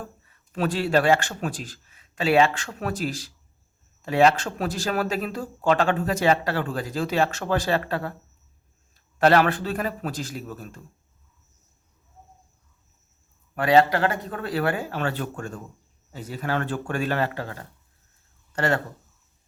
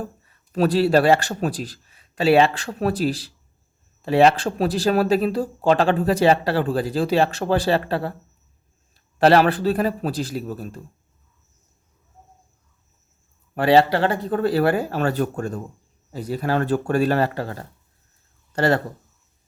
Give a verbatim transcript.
পঁচিশ, দেখো একশো পঁচিশ, তাহলে একশো পঁচিশ তাহলে একশো পঁচিশের মধ্যে কিন্তু ক টাকা ঢুকেছে, এক টাকা ঢুকেছে, যেহেতু একশো পয়সা এক টাকা, তাহলে আমরা শুধু এখানে পঁচিশ লিখব কিন্তু। আর এক টাকাটা কী করবে, এবারে আমরা যোগ করে দেবো, এই যে এখানে আমরা যোগ করে দিলাম এক টাকাটা। তাহলে দেখো